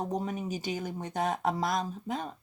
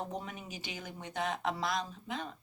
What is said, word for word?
a woman and you're dealing with a, a man, well,